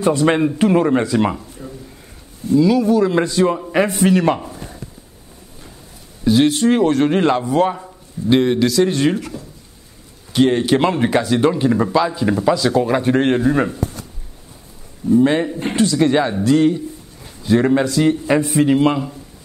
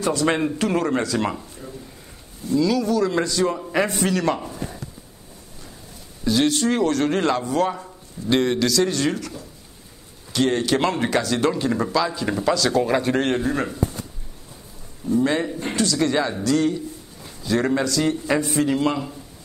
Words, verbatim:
transmettre tous nos remerciements. Nous vous remercions infiniment. Je suis aujourd'hui la voix de, de Cérizul, qui est, qui est membre du Cassidon, qui ne peut pas, qui ne peut pas se congratuler lui-même. Mais tout ce que j'ai à dire, je remercie infiniment